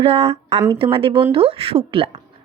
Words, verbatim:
বন্ধুরা, আমি তোমাদের বন্ধু শুক্লা।